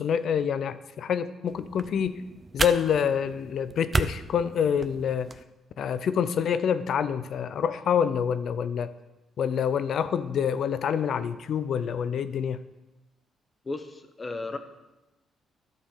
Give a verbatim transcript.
صنا يعني في حاجة ممكن تكون في زي ال الBritish كون ال آآ في قنصلية كده بتعلّم، فأروحها والّا والّا والّا والّا والّا آخُد والّا أتعلّم من على اليوتيوب والّا والّا إيه الدنيا؟ بُص آآ ر